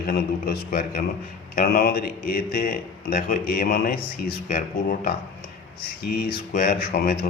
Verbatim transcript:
এখানে দুটো স্কোয়ার কেন? কারণ আমাদের এতে দেখো এ মানে সি স্কোয়ার, পুরোটা সি স্কোয়ার সমেত